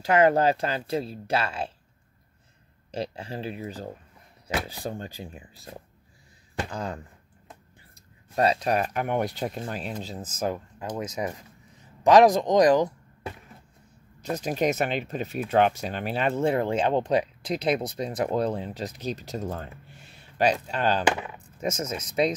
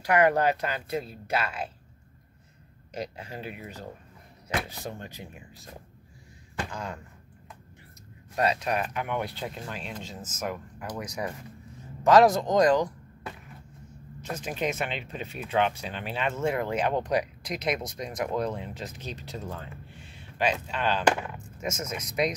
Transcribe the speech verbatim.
entire lifetime till you die at a hundred years old. There's so much in here. So, um, but uh, I'm always checking my engines, so I always have bottles of oil just in case I need to put a few drops in. I mean, I literally, I will put two tablespoons of oil in just to keep it to the line. But um, this is a space